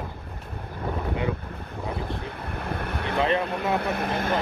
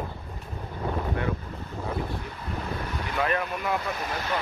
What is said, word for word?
Meron po. E nós ia mandar para começar.